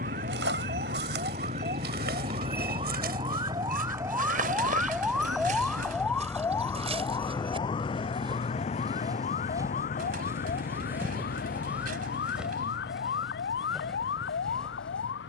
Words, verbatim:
(no speech)